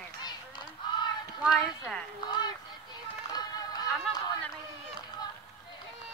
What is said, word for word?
Why is that? I'm not the one that made the music.